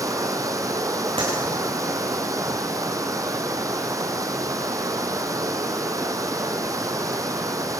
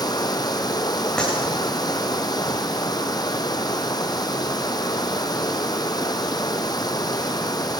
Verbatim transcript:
(no speech)